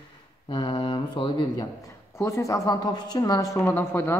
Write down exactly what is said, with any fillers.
misoli berilgan. Kosinus alfani topish uchun mana shu formadan foydalanib